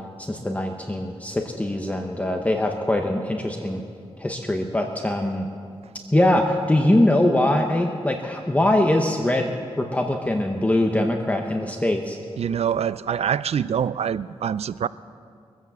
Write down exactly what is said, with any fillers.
since the nineteen sixties, and uh, they have quite an interesting history. But um, yeah, do you know why? Like, why is red Republican and blue Democrat in the States? You know, I actually don't. I I'm surprised.